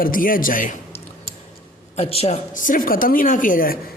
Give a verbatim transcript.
कर दिया जाए। अच्छा, सिर्फ ख़त्म ही ना किया जाए,